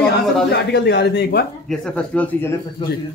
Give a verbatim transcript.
article दिखा रहे थे एक बार, जैसे फेस्टिवल सीजन है, फेस्टिवल सीजन